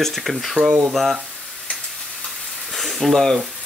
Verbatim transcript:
just to control that flow.